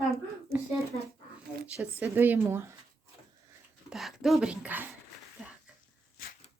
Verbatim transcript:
Так, усе так. Зараз все доїмо. Так, добренько. Так.